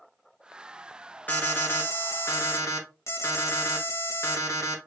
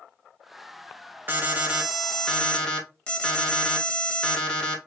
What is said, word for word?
(no speech)